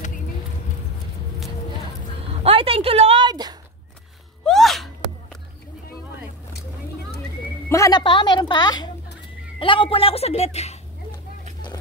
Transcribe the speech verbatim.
Ay, thank you, Lord! Woo! Mahana pa? Meron pa? Alam ko pala ako saglit.